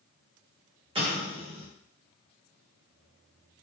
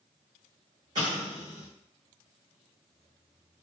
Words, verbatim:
(no speech)